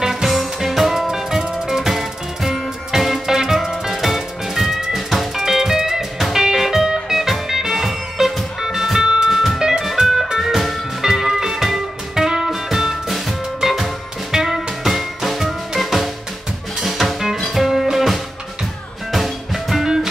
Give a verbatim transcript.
(no speech)